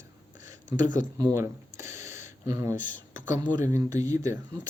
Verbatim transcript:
Наприклад, море. Ось. Поки море він доїде, ну